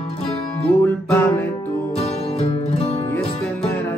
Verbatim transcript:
Cúlpame tú, y este no era